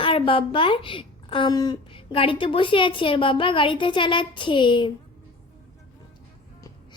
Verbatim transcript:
আর বাবা গাড়িতে বসে আছে আর বাবা গাড়িতে চালাচ্ছে।